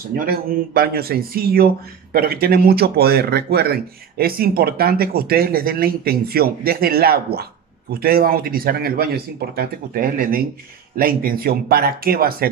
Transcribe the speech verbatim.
Señores, un baño sencillo, pero que tiene mucho poder. Recuerden, es importante que ustedes les den la intención desde el agua que ustedes van a utilizar en el baño. Es importante que ustedes le den la intención. ¿Para qué va a ser?